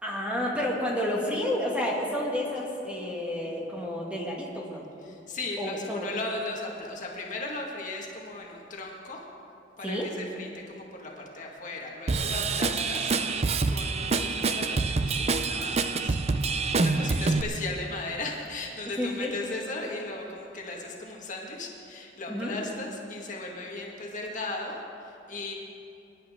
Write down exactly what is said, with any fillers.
Ah, pero cuando lo fríen, o sea, son de esos eh, como delgaditos, ¿no? Sí, O los, uno son... lo- los, apl- o sea, primero lo fríes como en un tronco para que se ¿Sí? frite como por la parte de afuera. Luego lo aplastas con una, una cosita especial de madera donde tú metes eso y lo como que le haces como un sándwich, lo Ujú. aplastas y se vuelve bien pues delgado y